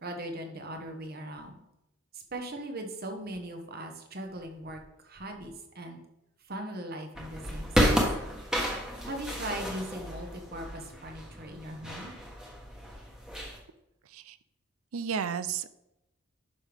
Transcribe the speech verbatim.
rather than the other way around, especially with so many of us juggling work, hobbies, and family life in the same space. Have you tried using multi-purpose furniture in your home? Yes,